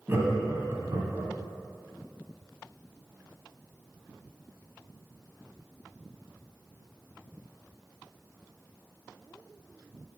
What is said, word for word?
(no speech)